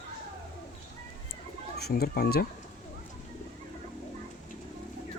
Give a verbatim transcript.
সুন্দর পাঞ্জা।